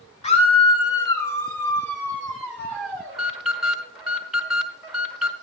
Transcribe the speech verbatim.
(no speech)